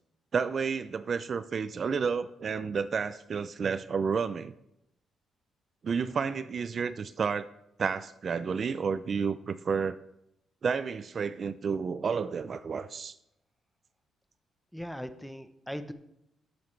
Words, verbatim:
That way, the pressure fades a little and the task feels less overwhelming. Do you find it easier to start tasks gradually, or do you prefer diving straight into all of them at once? Yeah, I think I do.